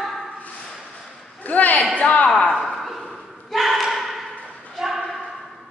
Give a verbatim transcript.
Good dog.